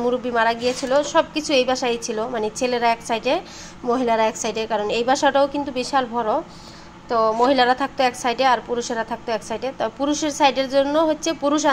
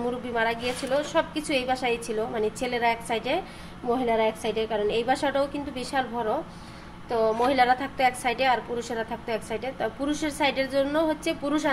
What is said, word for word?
মুরব্বী মারা গিয়েছিল, সব কিছু এই বাসায় ছিল, মানে ছেলেরা এক সাইডে মহিলারা এক সাইডে, কারণ এই বাসাটাও কিন্তু বিশাল বড়। তো মহিলারা থাকতো এক সাইডে আর পুরুষেরা থাকতো এক সাইডে। তো পুরুষের সাইডের জন্য হচ্ছে পুরুষ